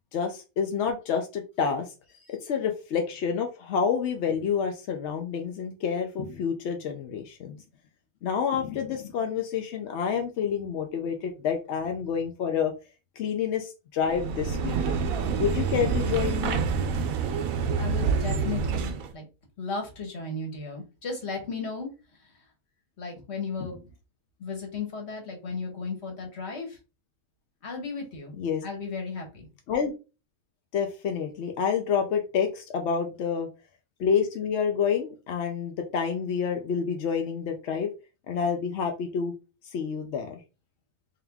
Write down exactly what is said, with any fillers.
just is not just a task, it's a reflection of how we value our surroundings and care for future generations. Now, after this conversation, I am feeling motivated that I am going for a cleanliness drive this weekend. Would you care to join me? I would definitely like love to join you, dear. Just let me know, like when you were visiting for that, like when you're going for that drive. I'll be with you. Yes, I'll be very happy. I'll definitely. I'll drop a text about the place we are going and the time we are will be joining the drive, and I'll be happy to see you there.